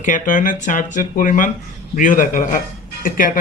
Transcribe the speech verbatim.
ক্যাটায়নের চার্জের পরিমাণ বৃহদাকার। আর